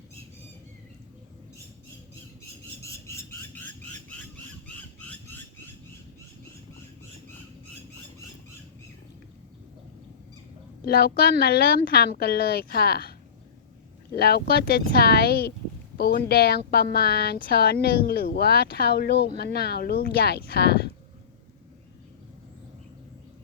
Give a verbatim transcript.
เราก็มาเริ่มทำกันเลยค่ะเราก็จะใช้ปูนแดงประมาณช้อนหนึ่งหรือว่าเท่าลูกมะนาวลูกใหญ่ค่ะ